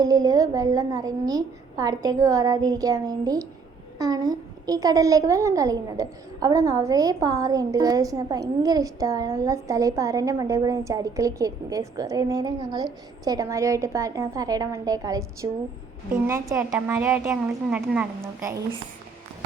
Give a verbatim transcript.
ഉള്ളിൽ വെള്ളം നിറഞ്ഞ് പാടത്തേക്ക് കയറാതിരിക്കാൻ വേണ്ടി ആണ് ഈ കടലിലേക്ക് വെള്ളം കളയുന്നത്. അവിടെ നിറയെ പാറയുണ്ട് ഗൈസ്. ഭയങ്കര ഇഷ്ടമാണ് നല്ല സ്ഥലം. ഈ പാറേൻ്റെ മണ്ടയിൽ കൂടെ ഞാൻ ചാടിക്കളിക്കായിരുന്നു ഗൈസ്. കുറേ നേരം ഞങ്ങൾ ചേട്ടന്മാരുമായിട്ട് പാറയുടെ മണ്ടയിൽ കളിച്ചു. പിന്നെ ചേട്ടന്മാരുമായിട്ട് ഞങ്ങൾ ഇങ്ങോട്ട് നടന്നു ഗൈസ്.